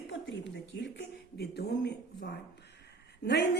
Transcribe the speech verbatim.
потрібно тільки відомі вам.